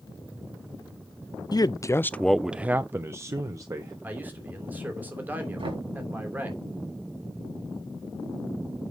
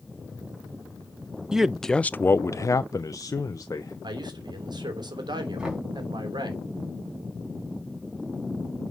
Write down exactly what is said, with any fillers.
He had guessed what would happen as soon as they... I used to be in the service of a daimyo, and my rank